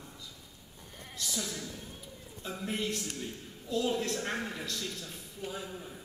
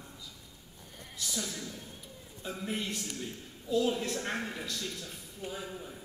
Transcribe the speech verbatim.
Suddenly, amazingly, all his anger seemed to fly away.